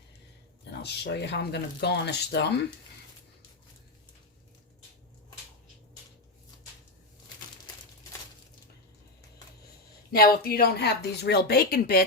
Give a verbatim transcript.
Then I'll show you how I'm going to garnish them. Now, if you don't have these real bacon bits,